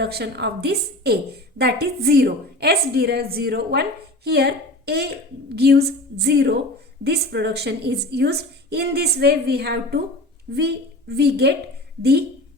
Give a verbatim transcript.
reduction of this A, that is zero. S derives zero, one. Here A gives zero. This production is used. In this way we have to, we, we get the